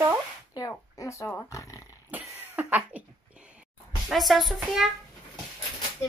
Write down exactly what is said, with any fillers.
Så, jo, men så. Men så, Sofia.